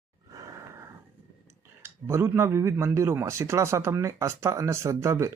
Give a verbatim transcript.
ભરૂચના વિવિધ મંદિરોમાં શીતળા સાતમને આસ્થા અને શ્રદ્ધાભેર